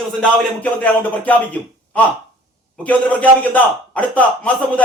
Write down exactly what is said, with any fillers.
ദിവസം രാവിലെ മുഖ്യമന്ത്രി ആകൊണ്ട് പ്രഖ്യാപിക്കും. ആ മുഖ്യമന്ത്രി പ്രഖ്യാപിക്കും അടുത്ത മാസം മുതൽ